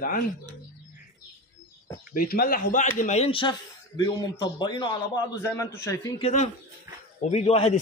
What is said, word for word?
بيتملح وبعد ما ينشف بيقوموا مطبقينه على بعضه زي ما انتم شايفين كده، وبيجي واحد